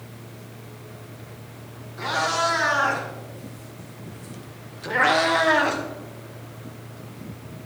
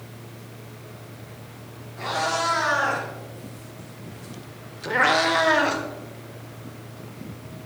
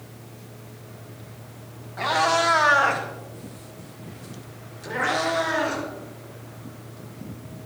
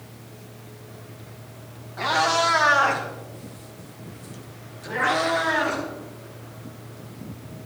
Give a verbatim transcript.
(no speech)